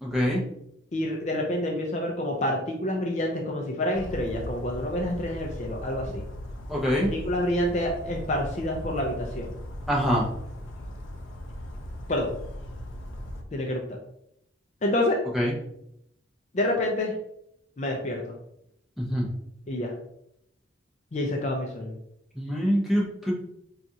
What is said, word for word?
Ok. Y de repente empiezo a ver como partículas brillantes, como si fueran estrellas, como cuando uno ve las estrellas en el cielo, algo así. Ok. Partículas brillantes esparcidas por la habitación. Ajá. Perdón. Tiene que eructar. Entonces, Ok. de repente, me despierto. Ujú. Y ya. Y ahí se acaba mi sueño. Men, qué pe-